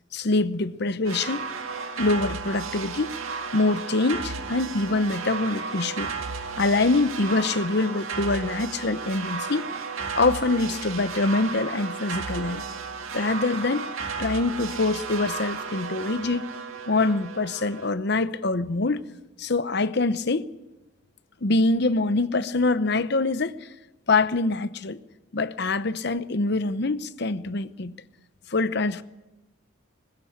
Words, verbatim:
sleep deprivation, lower productivity, mood change, and even metabolic issue. Aligning your schedule with your natural tendency often leads to better mental and physical health, rather than trying to force yourself into rigid morning person or night owl mood. So I can say being a morning person or night owl is a partly natural, but habits and environments can't make it full transformation.